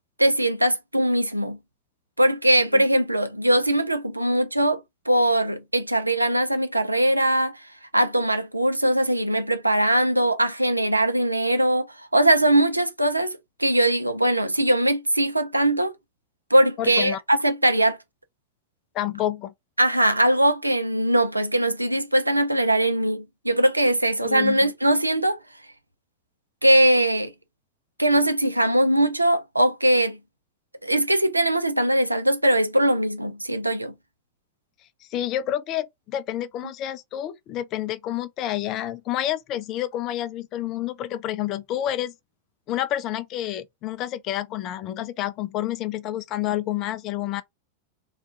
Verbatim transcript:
te sientas tú mismo. Porque, por ejemplo, yo sí me preocupo mucho por echarle ganas a mi carrera, a tomar cursos, a seguirme preparando, a generar dinero. O sea, son muchas cosas que yo digo, bueno, si yo me exijo tanto, ¿por Porque qué no, aceptaría, tampoco. ajá, algo que no, pues que no estoy dispuesta a tolerar en mí? Yo creo que es eso. O sea, no, Sí. no siento que, que nos exijamos mucho o que es que sí tenemos estándares altos, pero es por lo mismo, siento yo. Sí, yo creo que depende cómo seas tú, depende cómo te hayas, cómo hayas crecido, cómo hayas visto el mundo, porque por ejemplo, tú eres una persona que nunca se queda con nada, nunca se queda conforme, siempre está buscando algo más y algo más.